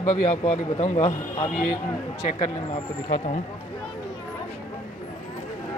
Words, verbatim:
अभी आपको आगे बताऊंगा, आप ये चेक कर लें, मैं आपको दिखाता हूँ।